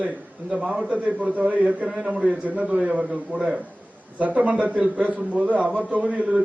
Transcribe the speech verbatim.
இந்த மாவட்டத்தை பொறுத்தவரை ஏற்கனவே நம்முடைய சின்னத்துறை அவர்கள் கூட சட்டமன்றத்தில் பேசும்போது அவர் தொகுதியில்